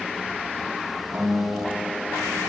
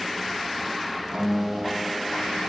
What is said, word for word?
(no speech)